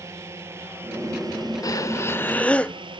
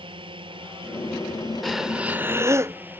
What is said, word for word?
(no speech)